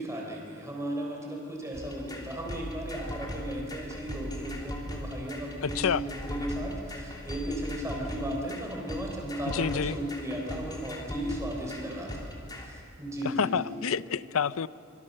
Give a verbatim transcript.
खा देंगे। हमारा मतलब कुछ ऐसा हो गया था। हम एक बार यात्रा पे गए थे ऐसे ही दो तीन भाई। अच्छा। ये पिछले साल की बात है। तो हमने वहाँ चमका जी जी किया था, वो बहुत ही स्वादिष्ट लगा था। जी काफी